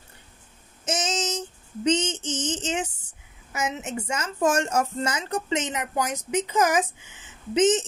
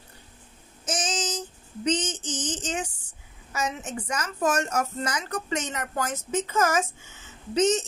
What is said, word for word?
A, B, E is an example of non-coplanar points because B